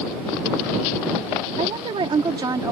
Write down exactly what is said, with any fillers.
I wonder why Uncle John